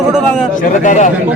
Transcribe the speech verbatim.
Sharad Dada